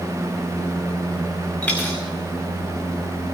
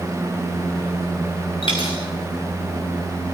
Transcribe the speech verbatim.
(no speech)